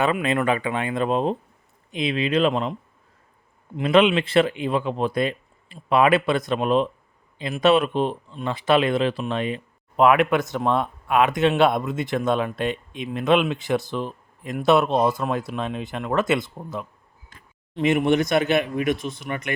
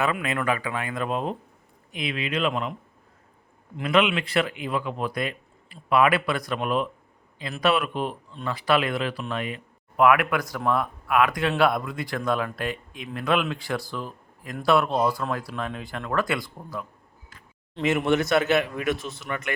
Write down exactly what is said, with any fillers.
నేను డాక్టర్ నాగేంద్రబాబు. ఈ వీడియోలో మనం మినరల్ మిక్చర్ ఇవ్వకపోతే పాడి పరిశ్రమలో ఎంతవరకు నష్టాలు ఎదురవుతున్నాయి, పాడి పరిశ్రమ ఆర్థికంగా అభివృద్ధి చెందాలంటే ఈ మినరల్ మిక్చర్స్ ఎంతవరకు అవసరమవుతున్నాయనే విషయాన్ని కూడా తెలుసుకుందాం. మీరు మొదటిసారిగా వీడియో చూస్తున్నట్లయితే